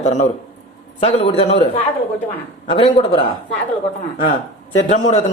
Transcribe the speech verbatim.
தரணும் சாக்கல கொட்டி தரணும் அப்புறம் எங்க கொட்ட போறா சாக்கல கொட்டமா சரி ட்ரம்